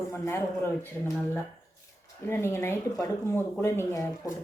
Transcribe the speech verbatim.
ஒரு மணி நேரம் ஊற வச்சுருங்க நல்லா. இல்லை நீங்கள் நைட்டு படுக்கும்போது கூட நீங்கள் போட்டு